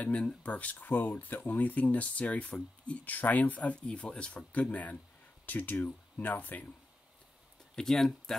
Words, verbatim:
Edmund Burke's quote, "The only thing necessary for triumph of evil is for good men to do nothing." Again, that's